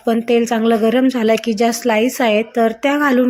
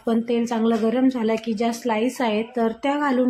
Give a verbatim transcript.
पण तेल चांगलं गरम झालं की ज्या स्लाइस आहेत तर त्या घालून